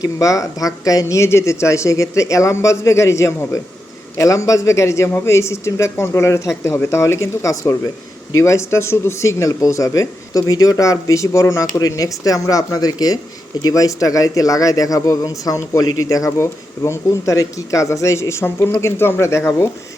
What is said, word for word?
কিংবা ধাক্কায় নিয়ে যেতে চায় সেক্ষেত্রে অ্যালার্ম বাজবে, গাড়ি জ্যাম হবে, অ্যালার্ম বাজবে, গাড়ি জ্যাম হবে, এই সিস্টেমটা কন্ট্রোলারে থাকতে হবে, তাহলে কিন্তু কাজ করবে। ডিভাইসটা শুধু সিগন্যাল পৌঁছাবে। তো ভিডিওটা আর বেশি বড় না করে নেক্সটে আমরা আপনাদেরকে এই ডিভাইসটা গাড়িতে লাগায় দেখাবো এবং সাউন্ড কোয়ালিটি দেখাবো এবং কোন তারে কী কাজ আছে এই সম্পূর্ণ কিন্তু আমরা দেখাবো।